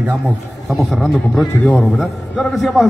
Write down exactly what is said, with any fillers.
Digamos, estamos cerrando con broche de oro, ¿verdad? Claro que sí, vamos.